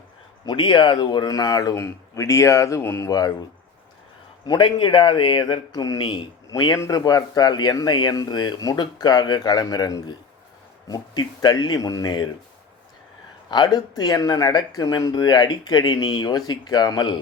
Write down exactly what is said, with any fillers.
முடியாது ஒரு நாளும் விடியாது உன் வாழ்வு. முடங்கிடாதே எதற்கும் நீ முயன்று பார்த்தால் என்ன என்று முடுக்காக களமிறங்கு, முட்டி தள்ளி முன்னேறு. அடுத்து என்ன நடக்குமென்று அடிக்கடி நீ யோசிக்காமல்